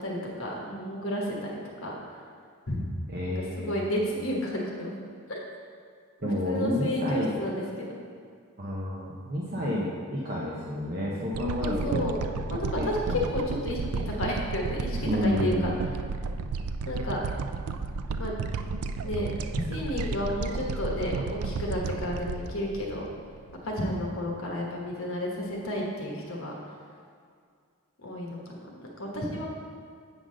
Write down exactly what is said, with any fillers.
たりとか潜らせたりとか、えー、すごい熱流感じの普通の水泳教室なんですけど、あにさい以下ですよね。そう考えると、あ、なんか私結構ちょっと意識高いっていうか、意識高いっていうか、なんかまあね、スイミングはもうちょっとで大きくなってからでもできるけど、赤ちゃんの頃からやっぱ水慣れさせたいっていう人が多いのかな。なんか私は